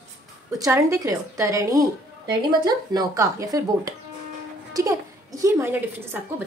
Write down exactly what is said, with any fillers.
उच्चारण दिख रहे हो, तरणी, तरणी मतलब नौका या फिर बोट, ठीक है। ये माइनर डिफरेंसेस आपको